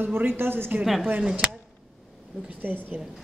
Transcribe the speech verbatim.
Los burritos es que le pueden echar lo que ustedes quieran.